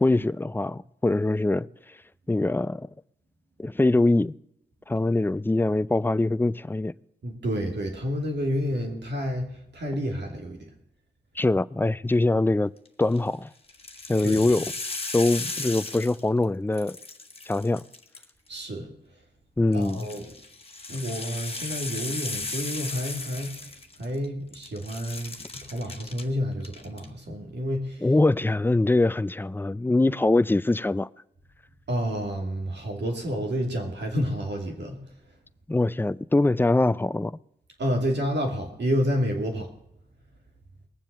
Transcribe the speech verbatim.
混血的话，或者说是那个非洲裔，他们那种肌纤维爆发力会更强一点。对对，他们那个有点太太厉害了，有一点。是的，哎，就像这个短跑，还有游泳，都这个不是黄种人的强项。是，然后嗯，我现在游泳，除了游泳还还还喜欢跑马拉松，接下来就是跑马拉松，因为我天呐，你这个很强啊！你跑过几次全马？嗯，好多次了，我这里奖牌都拿了好几个。我天，都在加拿大跑了吗？呃，在加拿大跑，也有在美国跑。